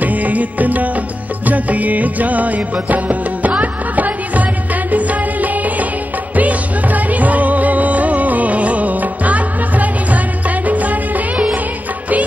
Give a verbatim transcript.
इतना जग ये जाए बदल। आत्म परिवर्तन कर ले विश्व परिवर्तन।